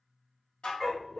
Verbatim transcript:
(no speech)